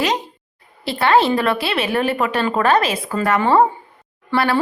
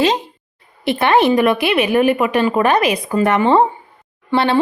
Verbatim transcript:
ఇక ఇందులోకి వెల్లుల్లి పొట్టును కూడా వేసుకుందాము. మనము